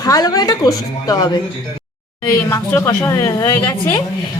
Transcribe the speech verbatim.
ভালো করে এটা কষতে হবে। এই মাংসটা কষা হয়ে গেছে,